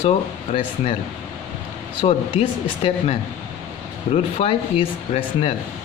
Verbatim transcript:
So rational. So this statement, root five is rational.